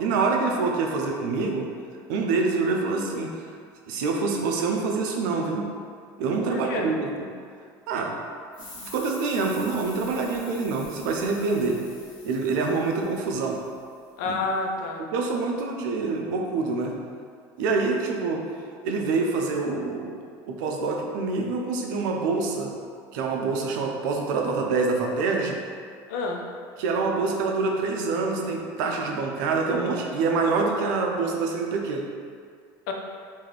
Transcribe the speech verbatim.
E na hora que ele falou que ia fazer comigo, um deles virou e falou assim, se eu fosse você, eu não fazia isso não, viu? Eu não trabalharia. Ah, ficou desdenhando, falou, não, eu não trabalharia com ele não, você vai se arrepender. Ele, ele arrumou muita confusão. Ah, tá. Eu sou muito de bocudo, né? E aí, tipo, ele veio fazer o, o pós-doc comigo e eu consegui uma bolsa, que é uma bolsa chamada pós-doutorado nota dez da FAPERJ, ah. que era uma bolsa que ela dura três anos, tem taxa de bancada, tem um monte, e é maior do que a bolsa da C N Pq.